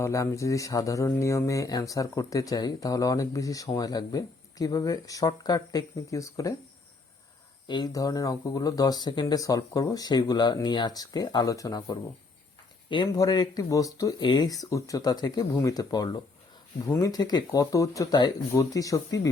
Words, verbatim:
তাহলে আমি যদি সাধারণ নিয়মে অ্যান্সার করতে চাই তাহলে অনেক বেশি সময় লাগবে। কিভাবে শর্টকাট টেকনিক ইউজ করে এই ধরনের অঙ্কগুলো দশ সেকেন্ডে সলভ করব সেইগুলা নিয়ে আজকে আলোচনা করব। এম ভরের একটি বস্তু এইচ উচ্চতা থেকে ভূমিতে পড়ল। ভূমি থেকে কত উচ্চতায় গতিশক্তি